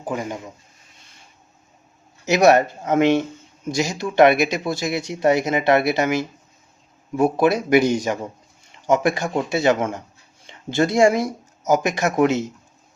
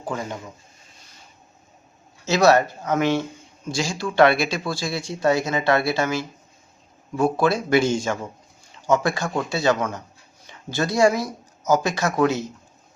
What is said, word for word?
করে নেব। এবার আমি যেহেতু টার্গেটে পৌঁছে গেছি তাই এখানে টার্গেট আমি বুক করে বেরিয়ে যাব, অপেক্ষা করতে যাব না। যদি আমি অপেক্ষা করি